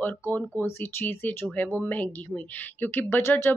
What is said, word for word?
और कौन कौन सी चीज़ें जो है वो महंगी हुई, क्योंकि बजट जब